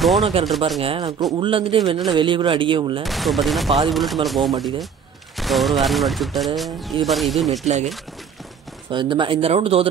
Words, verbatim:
Bruno character பாருங்கள், நான் உள்ளே வந்துட்டு வெண்ணில் வெளியே கூட அடிக்கவே முடியல. ஸோ பார்த்தீங்கன்னா பாதி புல்லட் மேலே போக மாட்டேங்குது. ஸோ ஒரு வேறு அடிச்சு விட்டாரு. இது பாருங்கள், இது நெட் லேகு. ஸோ இந்த மே இந்த ரவுண்டு தோற்று